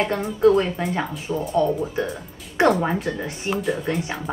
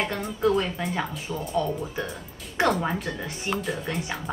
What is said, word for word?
跟各位分享说哦，我的更完整的心得跟想法。